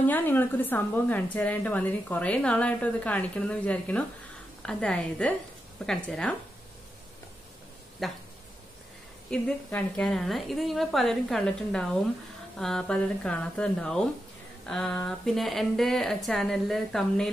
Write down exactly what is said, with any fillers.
ഞാൻ നിങ്ങൾക്കൊരു സംഭവം കാണിച്ചു തരാനായിട്ട് വന്നിരിക്കും. കുറെ നാളായിട്ടും ഇത് കാണിക്കണം എന്ന് വിചാരിക്കുന്നു. അതായത് ഇപ്പൊ കാണിച്ചു തരാം. ഇത് കാണിക്കാനാണ്. ഇത് നിങ്ങൾ പലരും കണ്ടിട്ടുണ്ടാവും, പലരും കാണാത്തതുണ്ടാവും. പിന്നെ എന്റെ ചാനലില് തംബ്നെയിൽ